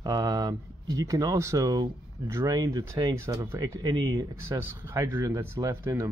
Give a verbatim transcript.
Um, you can also drain the tanks out of any excess hydrogen that's left in them.